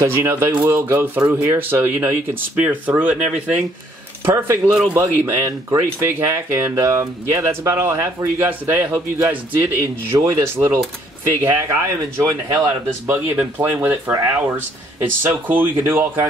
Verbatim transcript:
because, you know, they will go through here. So, you know, you can spear through it and everything. Perfect little buggy, man. Great fig hack. And, um, yeah, that's about all I have for you guys today. I hope you guys did enjoy this little fig hack. I am enjoying the hell out of this buggy. I've been playing with it for hours. It's so cool. You can do all kinds